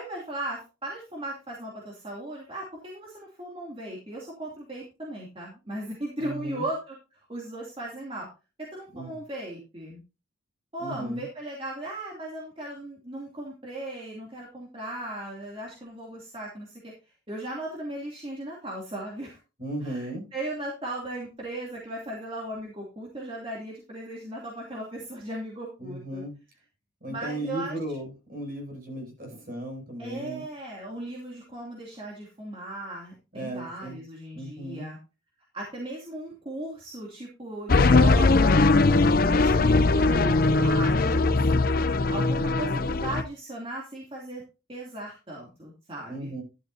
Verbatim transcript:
Ao invés de falar: "Ah, para de fumar que faz mal pra tua saúde", "Ah, por que que você não fuma um vape?". Eu sou contra o vape também, tá, mas entre um e Uhum. outro, os dois fazem mal. "Por que tu não fuma Hum. um vape?". "Pô, um vape Uhum. é legal", "Ah, mas eu não quero, não comprei, não quero comprar, acho que eu não vou gostar, que não sei o quê". Eu já anoto na minha listinha de Natal, sabe. Uhum. Tem o Natal da empresa que vai fazer lá o amigo oculto, eu já daria de presente de Natal pra aquela pessoa de amigo oculto. Uhum. Ou então um Mas eu acho livro um livro de meditação também. É, um livro de como deixar de fumar, tem É, sim. vários hoje em Uhum. dia. Até mesmo um curso, tipo, de hábitos, alguma coisa que vai adicionar sem fazer pesar tanto, sabe. Uhum.